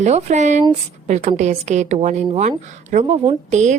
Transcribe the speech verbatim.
Hello friends, welcome to SK two one in one. ரொம்பவும் taste